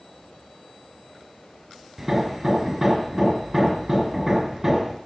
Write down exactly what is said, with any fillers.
(no speech)